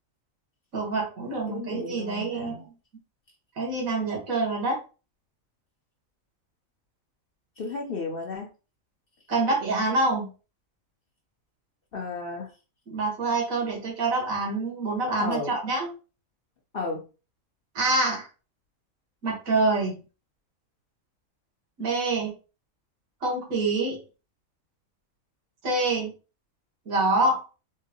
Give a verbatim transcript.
Đồ vật cũng được, một Cái cái gì gì đấy, làm ơ, cái gì làm giữa trời và đất? Tui thấy nhiều mà ta. Cần đáp án không? Ờ. Bà thua hai câu để tôi cho đáp án, bốn đáp án Ừ. lựa chọn nhá. Ừ. A. Mặt trời. B. Không khí. C. Gió.